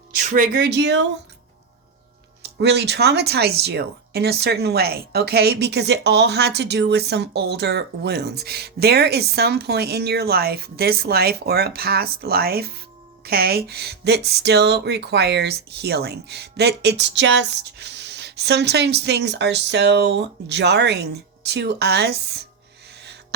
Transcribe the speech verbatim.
triggered you, really traumatized you in a certain way, okay? Because it all had to do with some older wounds. There is some point in your life, this life or a past life, okay, that still requires healing. That it's just, sometimes things are so jarring to us